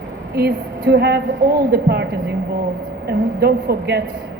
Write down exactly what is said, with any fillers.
is to have all the parties involved, and don't forget